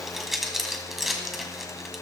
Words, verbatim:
(no speech)